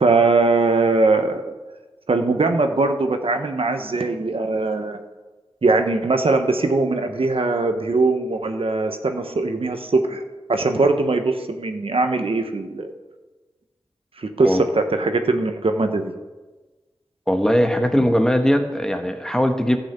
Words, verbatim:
ف فالمجمد برضو بتعامل معاه ازاي؟ آه يعني مثلا بسيبه من قبلها بيوم ولا استنى الص- يوميها الصبح عشان برضو ما يبص مني؟ اعمل ايه في ال- في القصة وال- بتاعت الحاجات المجمدة دي؟ والله الحاجات المجمدة ديت يعني حاول تجيب